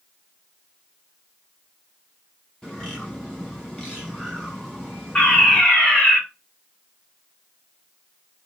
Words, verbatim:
(no speech)